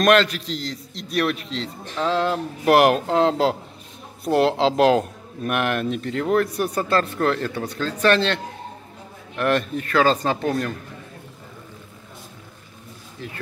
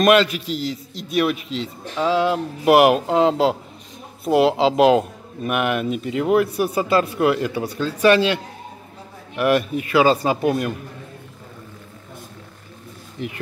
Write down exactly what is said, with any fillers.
Мальчики есть и девочки есть. Абау, абау. Слово абау на, не переводится с татарского. Это восклицание. Еще раз напомним. Еще